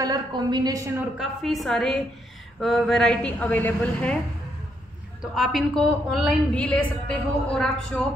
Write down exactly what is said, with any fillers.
Colour combination और काफ़ी सारे वैरायटी अवेलेबल है। तो आप इनको ऑनलाइन भी ले सकते हो और आप शॉप